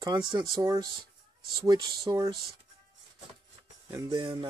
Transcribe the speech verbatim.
constant source, switch source, and then